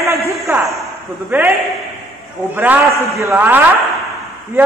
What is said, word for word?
de cá, tudo bem? O braço de lá e a